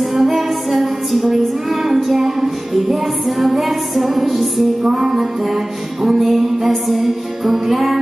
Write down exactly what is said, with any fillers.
Verso, tu brises mon cœur. Et verso, verso, je sais qu'on m'appelle. On n'est pas seul qu'on clame.